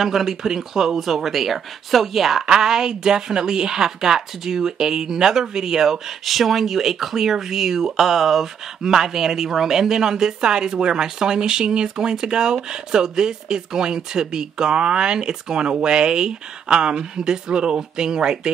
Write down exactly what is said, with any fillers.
I'm going to be putting clothes over there. So yeah, I definitely have got to do another video showing you a clear view of my vanity room. And then on this side is where my sewing machine is going to go. So this is going to be gone. It's going away. Um, this little thing right there.